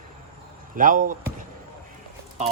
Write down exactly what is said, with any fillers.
แล้ว